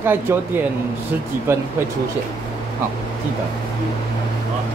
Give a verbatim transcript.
大概九点十几分会出现，好，记得。